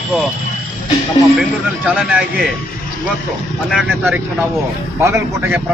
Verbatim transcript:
ನಮ್ಮ ಬೆಂಗಳೂರಿನಲ್ಲಿ ಚಾಲನೆ ಆಗಿ ಇವತ್ತು ಹನ್ನೆರಡನೇ ತಾರೀಕು ನಾವು ಬಾಗಲಕೋಟೆಗೆ